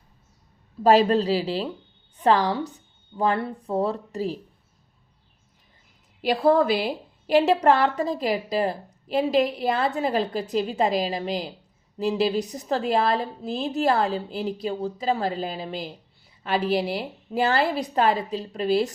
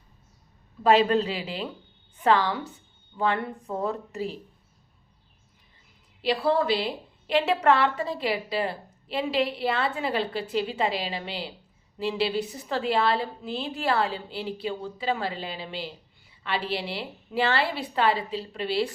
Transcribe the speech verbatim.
Bible reading, Psalms one four three. യഹോവേ, എൻ്റെ പ്രാർത്ഥന കേട്ട് എൻ്റെ യാചനകൾക്ക് ചെവി തരേണമേ. നിന്റെ വിശ്വസ്തതയാലും നീതിയാലും എനിക്ക് ഉത്തരമരുളേണമേ. അടിയനെ ന്യായവിസ്താരത്തിൽ പ്രവേശി